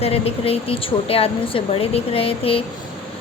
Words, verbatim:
तरह दिख रही थी, छोटे आदमी उसे बड़े दिख रहे थे।